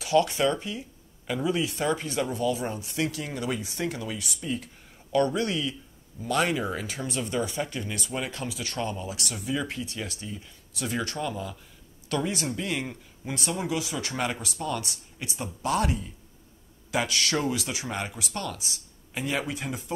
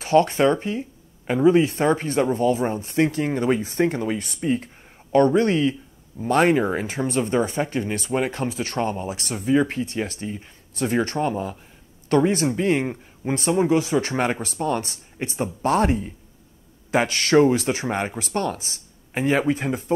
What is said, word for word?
talk therapy, and really therapies that revolve around thinking and the way you think and the way you speak, are really minor in terms of their effectiveness when it comes to trauma, like severe P T S D, severe trauma. The reason being, when someone goes through a traumatic response, it's the body that shows the traumatic response. And yet we tend to focus